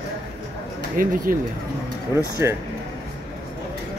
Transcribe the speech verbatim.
Endi keldi. Bunisi-chi?